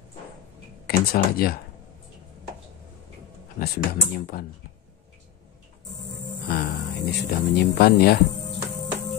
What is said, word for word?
cancel aja karena sudah menyimpan. Nah, ini sudah menyimpan ya.